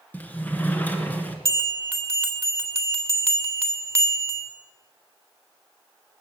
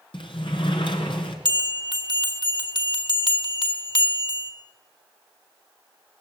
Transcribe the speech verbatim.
(no speech)